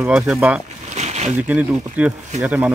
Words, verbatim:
গাঁও আছে বা যিখিনি দুৰ্গতি ইয়াতে মানুহ